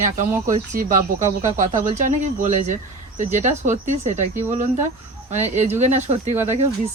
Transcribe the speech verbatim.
একামো করছি বা বোকা বোকা কথা বলছি, অনেকেই বলেছে। তো যেটা সত্যি সেটা কি বলুন তো, মানে এই যুগে না সত্যি কথা কেউ